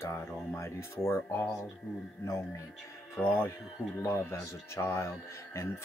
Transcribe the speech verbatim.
God Almighty, for all who know me, for all who love as a child, and